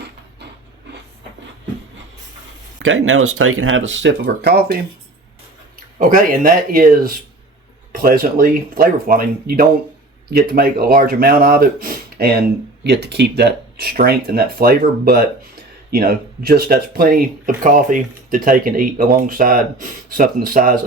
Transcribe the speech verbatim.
Okay, now let's take and have a sip of our coffee. Okay, and that is pleasantly flavorful. I mean, you don't get to make a large amount of it and get to keep that strength and that flavor, but you know, just that's plenty of coffee to take and eat alongside something the size